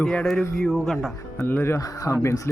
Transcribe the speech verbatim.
ഒരു വ്യൂ കണ്ട നല്ലൊരു ആംബിയൻസിൽ